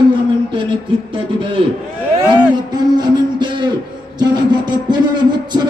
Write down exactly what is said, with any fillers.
পার্লামেন্টে নেতৃত্ব দিবে। আমরা পার্লামেন্টে যারা গত পনেরো বছর